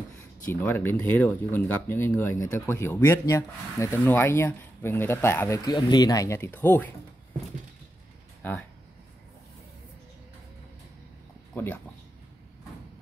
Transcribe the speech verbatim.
chỉ nói được đến thế thôi, chứ còn gặp những cái người người ta có hiểu biết nhá, người ta nói nhá, về người ta tả về cái âm ly này nha thì thôi. Rồi. Có đẹp không?